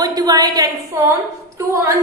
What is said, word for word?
divide and form two